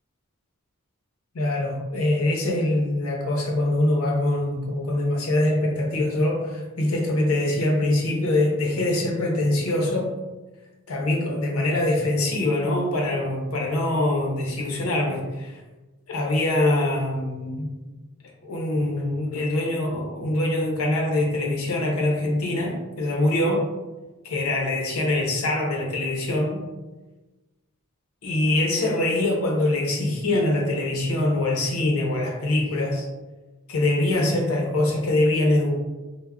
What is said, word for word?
Claro, eh, esa es el- la cosa cuando uno va con, como con demasiadas expectativas. Yo, viste esto que te decía al principio, de, dejé de ser pretencioso también co- de manera defensiva, ¿no? Para, para no desilusionarme. Había mm, un, el dueño, un dueño de un canal de televisión acá en Argentina, que ya murió, que era, le decían el zar de la televisión, y él se reía cuando le exigían a la televisión o al cine o a las películas que debía hacer tal cosa, que debían educar.